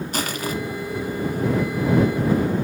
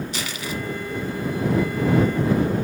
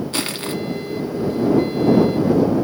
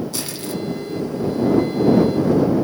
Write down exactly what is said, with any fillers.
(no speech)